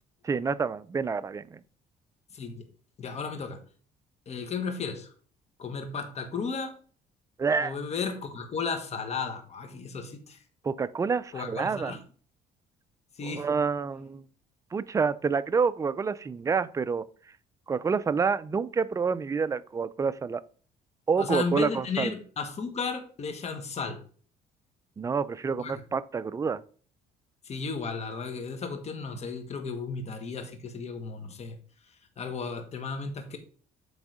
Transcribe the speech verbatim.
Sí, no está mal. Bien, la verdad, bien, bien. Sí, ya, ya, ahora me toca. Eh, ¿qué prefieres? ¿Comer pasta cruda o Bleh. beber Coca-Cola salada? Ay, eso sí. Coca-Cola Coca-Cola salada. salada. Sí. Um, pucha, te la creo Coca-Cola sin gas, pero Coca-Cola salada, nunca he probado en mi vida la Coca-Cola salada. O O sea, en vez Coca-Cola de con sal. tener azúcar, le echan sal. No, prefiero comer pasta cruda. Sí, yo igual, la verdad que esa cuestión no sé, creo que vomitaría, así que sería como, no sé, algo extremadamente asqueroso.